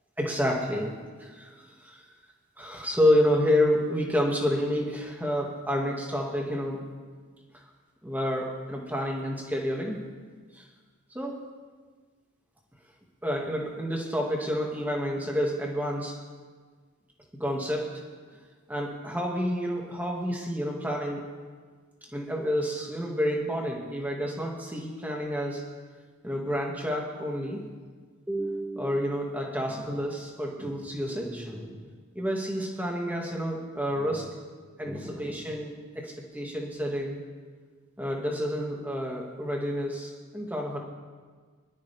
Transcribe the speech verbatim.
Exactly. So, you know, here we comes very unique. Uh, our next topic, you know, were you know planning and scheduling. So, uh, you know, in this topic, you know, E Y mindset is advanced concept, and how we you know how we see you know planning and uh, is you know very important. E Y does not see planning as you know grand chart only, or you know a task list or tools usage. E Y sees planning as you know uh, risk anticipation, expectation setting, uh, decision uh, readiness, and kind of